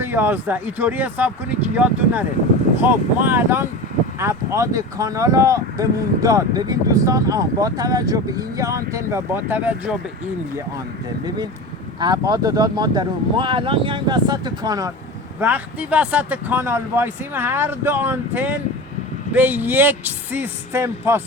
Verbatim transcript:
یازده اینطوری حساب کنید که یادتون نره. خب ما الان ابعاد کانال ها بهمون داد. ببین دوستان، آه با توجه به این یه آنتن و با توجه به این یه آنتن، ببین ابعاد داد ما درون. ما الان میایم وسط کانال. وقتی وسط کانال وایسیم هر دو آنتن به یک سیستم پاس